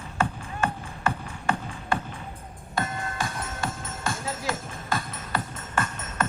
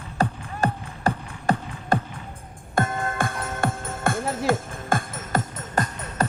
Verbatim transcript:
Energy.